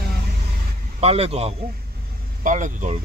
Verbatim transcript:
빨래도 하고 빨래도 널고